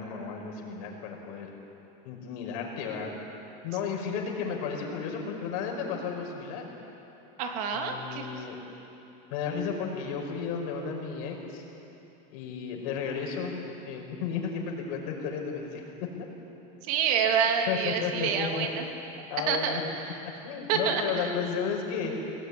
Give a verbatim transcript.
o algo similar para poder intimidarte, ¿verdad? No, y fíjate que me parece curioso porque una vez me pasó algo similar. Ajá, ¿qué? Y me da risa porque yo fui donde una de mi ex y de regreso, eh, mi ex siempre te cuenta historias de mis ex. Sí, ¿verdad? Y yo así de, ah, bueno. Ah, bueno. No, pero la cuestión es que